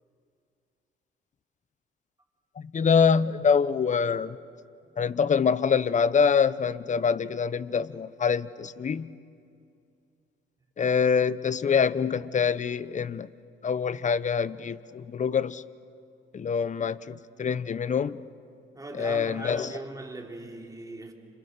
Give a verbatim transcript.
بعد كده لو آه، هننتقل للمرحلة اللي بعدها، فأنت بعد كده هنبدأ في مرحلة التسويق. آه، التسويق هيكون كالتالي: إن أول حاجة هتجيب فود بلوجرز اللي هم هتشوف ترند منهم. اه، دي اهم آه، حاجة، الناس هم اللي بي